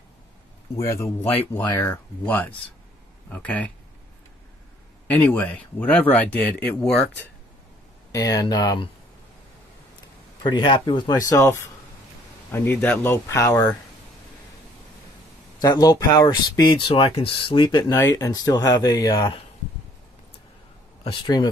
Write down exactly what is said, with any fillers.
where the white wire was. Okay? Anyway, whatever I did, it worked. And um, pretty happy with myself. I need that low power, that low power speed so I can sleep at night and still have a, uh, a stream of